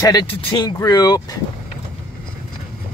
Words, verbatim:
Headed to Teen Group.